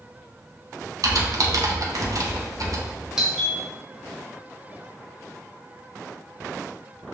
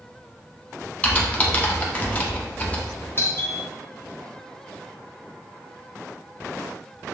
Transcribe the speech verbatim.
(no speech)